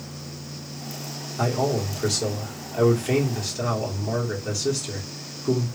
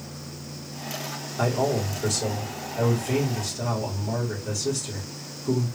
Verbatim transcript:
I own, Priscilla, I would fain bestow on Margaret, thy sister, whom